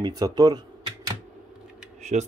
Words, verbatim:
mițător și